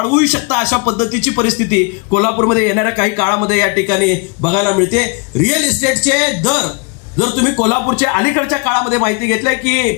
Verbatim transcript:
अडवू शकता अशा पद्धतीची परिस्थिती कोल्हापूरमध्ये येणाऱ्या काही काळामध्ये या ठिकाणी बघायला मिळते. रिअल इस्टेटचे दर जर तुम्ही कोल्हापूरच्या अलीकडच्या काळामध्ये माहिती घेतलं की